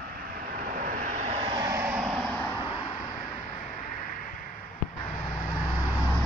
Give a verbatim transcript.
(no speech)